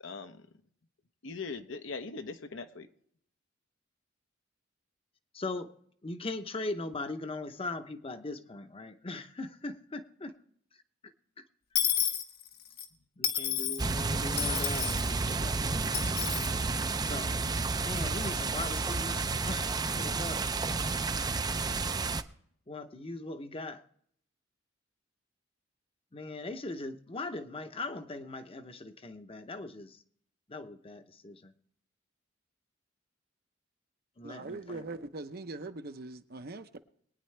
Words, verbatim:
um, either th- yeah, either this week or next week. So you can't trade nobody. You can only sign people at this point, right? You can't do. So, man, we need some barbecue. We'll have to use what we got. Man, they should have just. Why did Mike? I don't think Mike Evans should have came back. That was just. That was a bad decision. No, he didn't get hurt because he didn't get hurt because of his uh, hamstring.